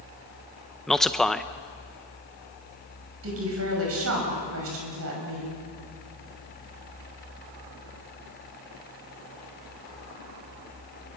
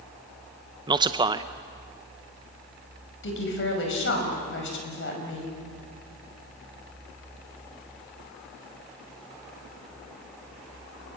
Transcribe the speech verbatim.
Multiply. Dickie fairly shocked the questions that mean.